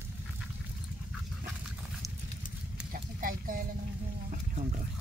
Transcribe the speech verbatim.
Chặt cái cây kê lên không? Không rồi.